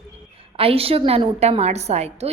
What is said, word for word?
ಐಶುಗೆ ನಾನು ಊಟ ಮಾಡಿಸಾಯಿತು.